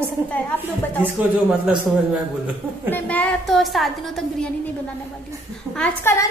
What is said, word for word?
सकता है। आप लोग बताओ जिसको जो मतलब समझ में आए बोलो। नहीं, मैं तो सात दिनों तक बिरयानी नहीं बनाने वाली हूँ। आज का